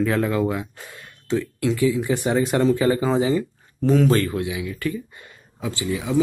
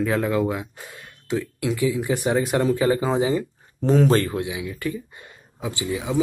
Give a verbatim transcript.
India लगा हुआ है, तो इनके इनके सारे के सारे मुख्यालय कहाँ हो जाएंगे, मुंबई हो जाएंगे। ठीक है, अब चलिए अब